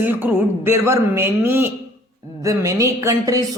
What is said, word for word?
Silk Route, there were many, the many countries